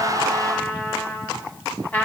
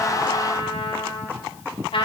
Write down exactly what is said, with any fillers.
(no speech)